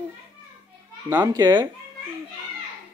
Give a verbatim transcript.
नाम क्या है?